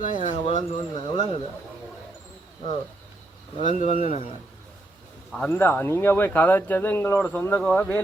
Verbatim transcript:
நாங்கள் வளர்ந்து வந்தாங்க விளங்குதா ஓ வளர்ந்து வந்து நாங்கள் அந்த நீங்கள் போய் கதைச்சது எங்களோட சொந்த வேலை